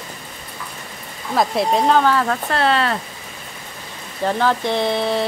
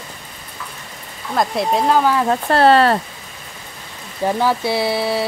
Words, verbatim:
mà thịt bên nó mà thật sự cho nó chơi